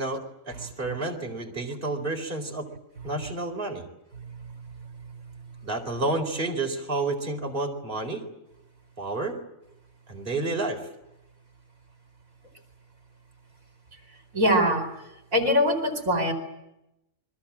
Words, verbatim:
Now, experimenting with digital versions of national money. That alone changes how we think about money, power, and daily life. Yeah. And you know what, what's wild?